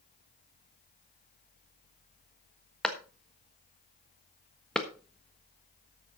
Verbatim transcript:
(no speech)